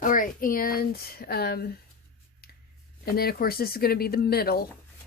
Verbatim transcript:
All right, and um, and then of course this is going to be the middle.